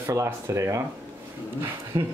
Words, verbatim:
For last today, huh?